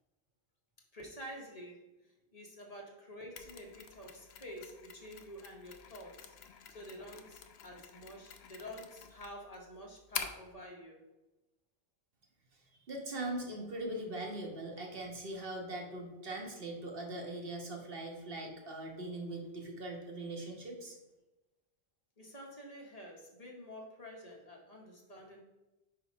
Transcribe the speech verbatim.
Precisely, it's about creating a bit of space between you and your thoughts so they don't as much they don't have as much power over you. That sounds incredibly valuable. I can see how that would translate to other areas of life, like uh, dealing with difficult relationships. It certainly helps being more present and understanding